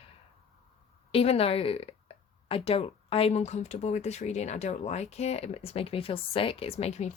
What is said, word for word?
even though I don't, I'm uncomfortable with this reading, I don't like it, it's making me feel sick, it's making me